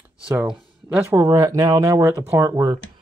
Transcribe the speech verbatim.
So that's where we're at now. Now we're at the part where